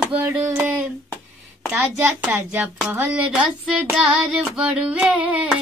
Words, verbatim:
बड़ुए, ताजा ताजा फल रसदार बड़ुए।